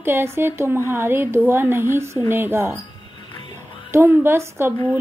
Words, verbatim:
कैसे तुम्हारी दुआ नहीं सुनेगा। तुम बस कबूल